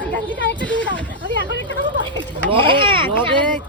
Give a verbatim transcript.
ব্লগে